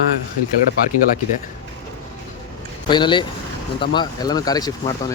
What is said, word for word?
ಇಲ್ಲಿ ಕೆಳಗಡೆ ಪಾರ್ಕಿಂಗಲ್ಲಿ ಹಾಕಿದೆ. ಫೈನಲಿ ನನ್ನ ತಮ್ಮ ಎಲ್ಲನೂ ಕಾರಿಗೆ ಶಿಫ್ಟ್ ಮಾಡ್ತಾನೆ.